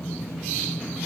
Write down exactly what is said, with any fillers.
(no speech)